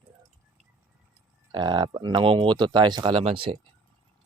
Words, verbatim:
Uh, nangunguto tayo sa kalamansi.